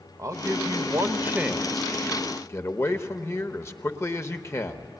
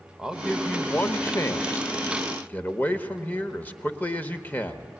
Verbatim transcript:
I'll give you one chance. Get away from here as quickly as you can.